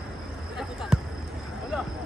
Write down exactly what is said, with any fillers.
Wala.